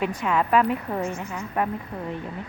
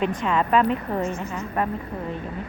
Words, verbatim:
เป็นชาป้าไม่เคยนะคะป้าไม่เคยยังไม่